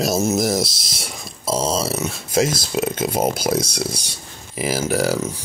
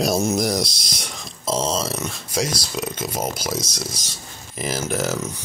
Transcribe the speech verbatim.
Found this on Facebook, of all places, and um,